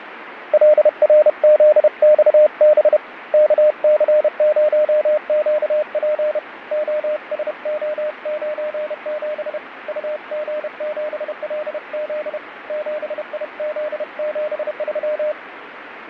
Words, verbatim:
(no speech)